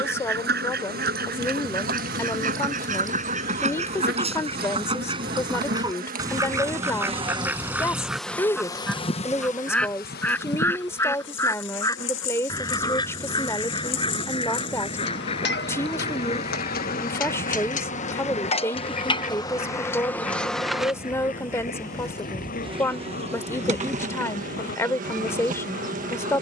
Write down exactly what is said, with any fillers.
the servant Robert of England and on the continent to meet physical conferences was not approved, and then they replied, "Yes, prove it," in a woman's voice. He merely installed his memory in the place of his rich personality and loved at it. The tea was removed, and fresh trays, covered with dainty pink papers, were brought in. There was no condensing possible. One must either each time of every conversation or stop